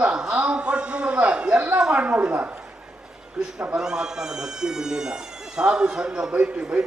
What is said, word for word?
ಹಾವು ಕೊಟ್ಟು ನೋಡ್ದ, ಎಲ್ಲ ಮಾಡಿ ನೋಡ್ದ. ಕೃಷ್ಣ ಪರಮಾತ್ಮನ ಭಕ್ತಿ ಬಿಡಲಿಲ್ಲ. ಸಾಧು ಸಂಘ ಬೈಟಿ ಬೈಟಿ